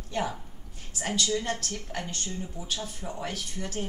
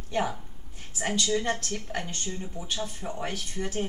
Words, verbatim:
Ja, ist ein schöner Tipp, eine schöne Botschaft für euch für den